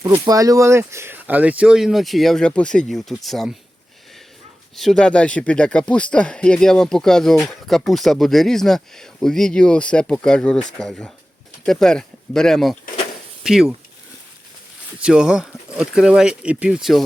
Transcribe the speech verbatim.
пропалювали, але цієї ночі я вже посидів тут сам. Сюди далі піде капуста, як я вам показував. Капуста буде різна, у відео все покажу, розкажу. Тепер беремо пів цього, відкривай, і пів цього.